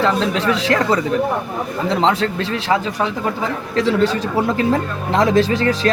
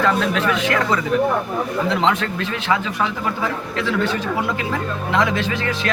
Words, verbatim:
জানবেন, বেশি বেশি শেয়ার করে দেবেন। আমি যেন মানুষের বেশি বেশি সাহায্য সহযোগিতা করতে পারি, এই জন্য বেশি বেশি পণ্য কিনবেন, না হলে বেশি বেশি শেয়ার